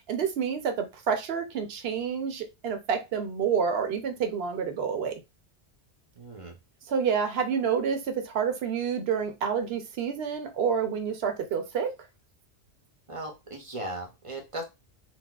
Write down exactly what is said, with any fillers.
And this means that the pressure can change and affect them more or even take longer to go away. Hmm. So, yeah, have you noticed if it's harder for you during allergy season or when you start to feel sick? Well, yeah, it does